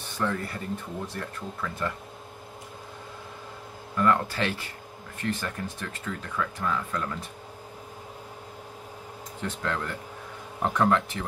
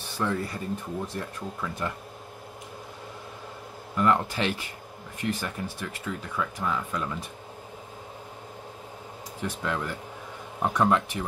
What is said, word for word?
slowly heading towards the actual printer, and that will take a few seconds to extrude the correct amount of filament. Just bear with it. I'll come back to you